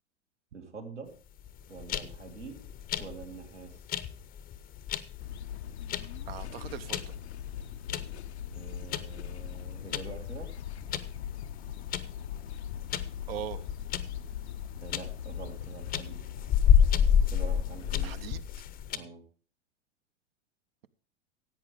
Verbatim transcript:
الفضة ولا الحديد ولا النحاس؟ اعتقد الفضة. آه، إجابة أخيرة؟ اه. آه، لا غلط، هو الحديد. كده راحت على الحديد. الحديد. اه.